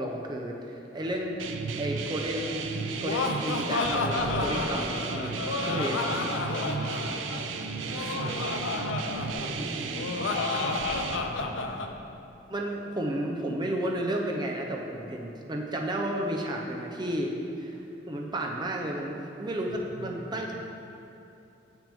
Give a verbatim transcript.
ลงคือไอ้เรื่องไอ้โคเดนโคเดนที่ได้เรามันผมผมไม่รู้ว่าในเรื่องเป็นไงนะแต่ผมเห็นมันจำได้ว่ามันมีฉากหนึ่งที่มันป่านมากเลยมันไม่รู้มันมันตั้ง